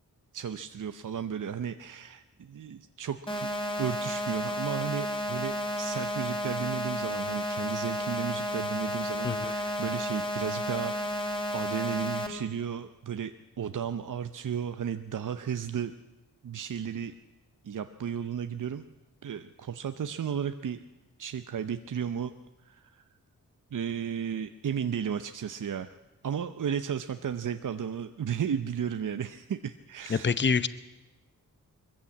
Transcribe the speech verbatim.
çalıştırıyor falan böyle hani çok örtüşmüyor ama hani böyle sert müzikler dinlediğim zaman hani kendi zevkimde müzikler dinlediğim zaman böyle şey birazcık daha adrenalin yükseliyor böyle odağım artıyor hani daha hızlı bir şeyleri yapma yoluna gidiyorum. E, konsantrasyon olarak bir şey kaybettiriyor mu? E, emin değilim açıkçası ya. Ama öyle çalışmaktan zevk aldığımı biliyorum yani. Ya peki yük-